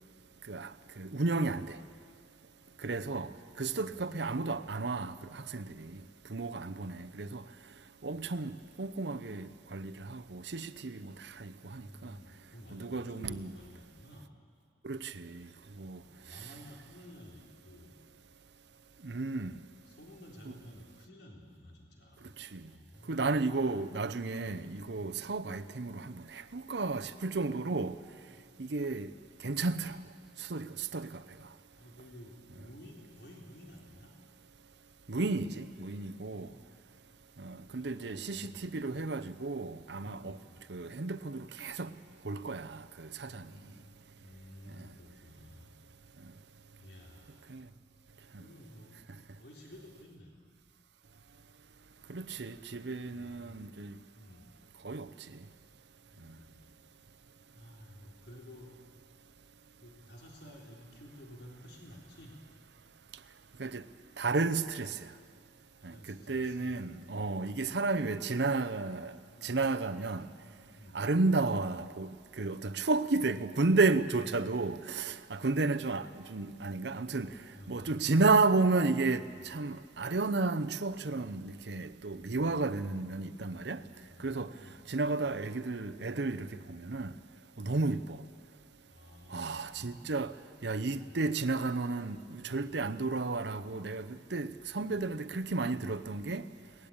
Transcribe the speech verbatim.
그, 그 운영이 안 돼. 그래서 그 스터디 카페에 아무도 안 와. 학생들이 부모가 안 보내. 그래서 엄청 꼼꼼하게 관리를 하고 씨씨티비 뭐 다 있고 하니까 누가 좀 그렇지. 뭐 음 그렇지. 그 나는 이거 나중에 이거 사업 아이템으로 한번 해볼까 싶을 정도로 이게 괜찮더라고. 스터디 스터디 카페가 무인이지 무인이고. 어, 근데 이제 씨씨티비로 해가지고 아마 어, 그 핸드폰으로 계속 볼 거야 그 사장이. 예, 그렇게 그렇지. 집에는 이제 거의 없지. 그러니까 이제 다른 스트레스야. 예, 그때는 어 이게 사람이 왜 지나 지나가면 아름다워 보- 그 어떤 추억이 되고 군대조차도 아 군대는 좀, 아- 좀 아닌가? 아무튼 뭐 좀 지나보면 이게 참 아련한 추억처럼 이렇게 또 미화가 되는 면이 있단 말이야. 그래서 지나가다 애기들 애들 이렇게 보면은 너무 이뻐. 아 진짜 야 이때 지나가면은 절대 안 돌아와라고 내가 그때 선배들한테 그렇게 많이 들었던 게